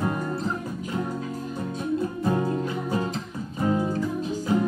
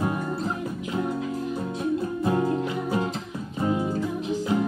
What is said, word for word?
(no speech)